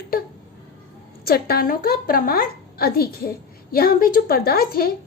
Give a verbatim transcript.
चट्टानों का प्रमाण अधिक है। यहाँ पे जो पदार्थ है